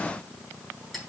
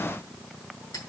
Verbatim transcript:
(no speech)